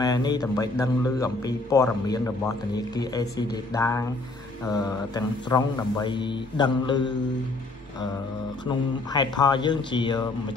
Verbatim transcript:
này tầm bậy đăng lư ẩm pi po làm miếng rồi bỏ thành kia a xê để đang tầng rong tầm bậy đăng lư không hay pha dương chỉ